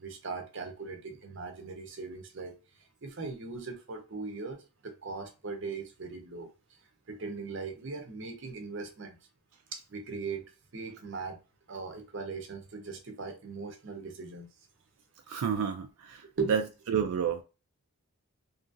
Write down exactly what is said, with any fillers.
We start calculating imaginary savings like if I use it for two years, the cost per day is very low, pretending like we are making investments. We create fake math uh, equations to justify emotional decisions. That's true, bro.